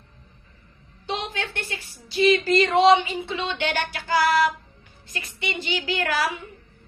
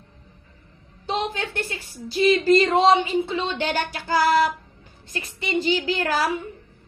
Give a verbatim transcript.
two fifty-six G B ROM included at saka sixteen G B RAM.